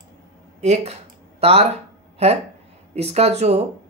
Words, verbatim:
एक तार है, इसका जो